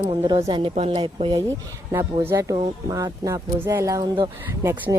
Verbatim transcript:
ముందు రోజు అన్ని పనులు అయిపోయాయి. నా పూజ టూ మా నా పూజ ఎలా ఉందో నెక్స్ట్